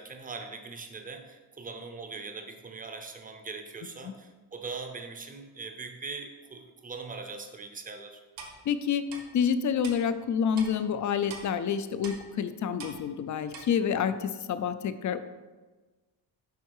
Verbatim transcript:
Hâliyle gün içinde de kullanımım oluyor ya da bir konuyu araştırmam gerekiyorsa o da benim için, eee, büyük bir ku kullanım aracı aslında bilgisayarlar. Peki, dijital olarak kullandığın bu aletlerle, işte, uyku kaliten bozuldu belki ve ertesi sabah tekrar